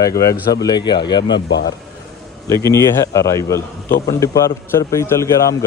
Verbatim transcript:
Bag वैग सब लेके आ गया मैं बाहर, लेकिन ये है अराइवल। तो अपन डिपार्चर पे ही चल के आराम कर